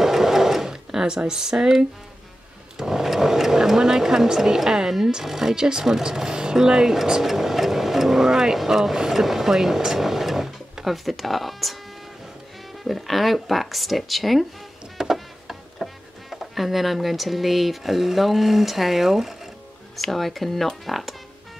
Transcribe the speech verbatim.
as I sew. And when I come to the end, I just want to float right off the point of the dart without back stitching. And then I'm going to leave a long tail so I can knot that.